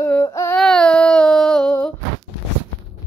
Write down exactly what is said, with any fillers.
oh, oh.